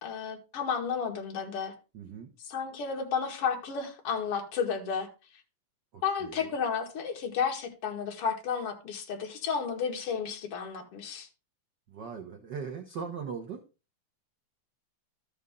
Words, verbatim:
Eee, "Tam anlamadım." dedi. Hı hı. "Sanki" dedi, "bana farklı anlattı." dedi. Ben Okay. tekrar anlattım. Dedi ki, "Gerçekten" dedi, "farklı anlatmış." dedi. "Hiç olmadığı bir şeymiş gibi anlatmış." Vay be! E, sonra ne oldu?